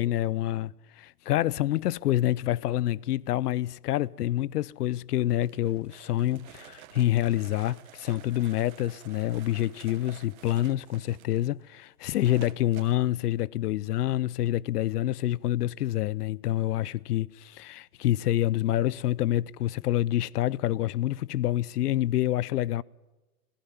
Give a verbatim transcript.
né? Uma, cara, são muitas coisas, né? A gente vai falando aqui e tal, mas, cara, tem muitas coisas que eu, né, que eu sonho em realizar, que são tudo metas, né? Objetivos e planos, com certeza. Seja daqui um ano, seja daqui dois anos, seja daqui dez anos, ou seja quando Deus quiser, né? Então eu acho que, que isso aí é um dos maiores sonhos também, que você falou de estádio, cara, eu gosto muito de futebol em si, N B A eu acho legal.